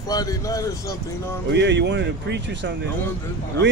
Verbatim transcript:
Friday night or something, you know what I mean? Oh yeah, you wanted to preach or something? I wanted to, we